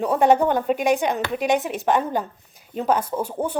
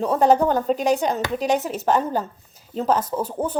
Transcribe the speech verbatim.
Noon talaga walang fertilizer. Ang fertilizer is paano lang. Yung paas, usok-usok.